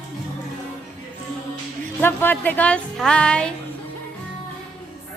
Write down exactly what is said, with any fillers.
Love the girls. Hi.